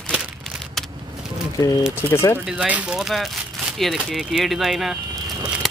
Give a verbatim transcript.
Okay ठीक है sir. Design बहुत है, ये देखिए एक ये डिज़ाइन है,